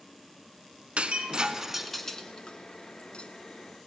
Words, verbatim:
(no speech)